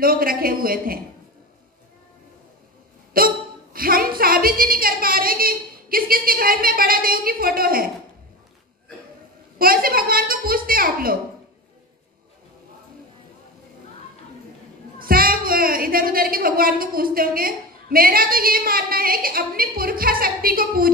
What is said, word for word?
लोग रखे हुए थे। तो हम साबित ही नहीं कर पा रहे कि किस किस के घर में बड़ा देव की फोटो है। कौन से भगवान को पूछते हो आप लोग? सब इधर उधर के भगवान को पूछते होंगे। मेरा तो ये मानना है कि अपनी पुरखा शक्ति को पूछ